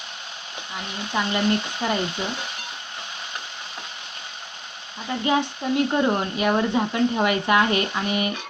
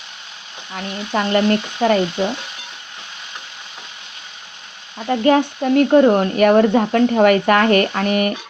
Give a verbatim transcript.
आणि चांगलं मिक्स करायचं. आता गॅस कमी करून यावर झाकण ठेवायचं आहे आणि